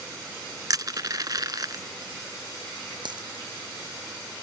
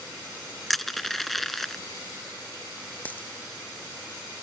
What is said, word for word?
(no speech)